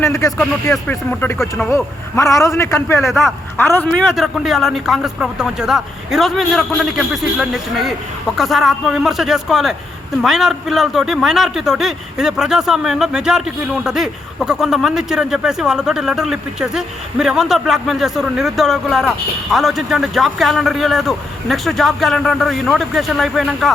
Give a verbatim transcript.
ఎందుకు వేసుకొని నువ్వు టీఎస్పీసీ ముట్టడికి వచ్చినావు? మరి ఆ రోజు నీకు కనిపించలేదా? ఆ రోజు మేమే తిరగకుండా అలా నీ కాంగ్రెస్ ప్రభుత్వం వచ్చేదా? ఈరోజు మేము తిరగకుండా నీకు ఎంపీ సీట్లు అన్నీ వచ్చినాయి. ఒక్కసారి ఆత్మవిమర్శ చేసుకోవాలి. మైనారిటీ పిల్లలతోటి మైనారిటీతోటి ఇది ప్రజాస్వామ్యంలో మెజారిటీకి విలువ ఉంటుంది. ఒక కొంతమంది ఇచ్చారని చెప్పేసి వాళ్ళతోటి లెటర్లు ఇప్పించేసి మీరు ఎవరితో బ్లాక్మెయిల్ చేస్తారు? నిరుద్యోగులారా ఆలోచించండి. జాబ్ క్యాలెండర్ ఇవ్వలేదు, నెక్స్ట్ జాబ్ క్యాలెండర్ అంటారు. ఈ నోటిఫికేషన్లు అయిపోయాక